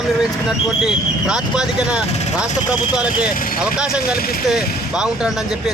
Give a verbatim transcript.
నిర్వహించుకున్నటువంటి ప్రాతిపాదికన రాష్ట్ర ప్రభుత్వాలకి అవకాశం కల్పిస్తే బాగుంటుందని చెప్పి